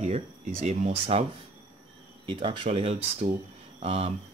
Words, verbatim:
here is a must-have. It actually helps to um,